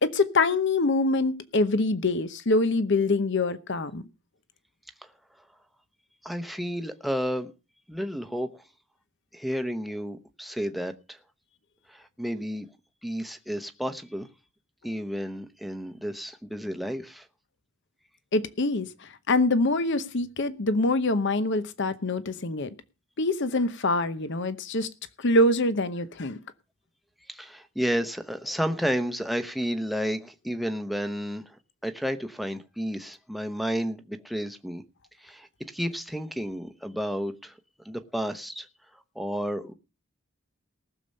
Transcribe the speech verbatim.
It's a tiny movement every day, slowly building your calm. I feel a little hope hearing you say that maybe peace is possible even in this busy life. It is. And the more you seek it, the more your mind will start noticing it. Peace isn't far, you know, it's just closer than you think. Yes, uh, sometimes I feel like even when I try to find peace, my mind betrays me. It keeps thinking about the past or